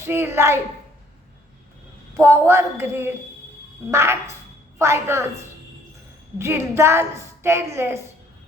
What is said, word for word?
Sri Life, Power Grid, Max Finance, Jindal Stainless,